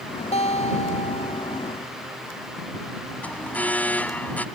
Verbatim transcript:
(no speech)